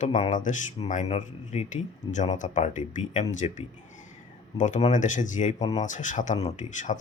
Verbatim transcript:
তো বাংলাদেশ মাইনরিটি জনতা পার্টি বিএমজেপি, বর্তমানে দেশে জিআই পণ্য আছে সাতান্নটি।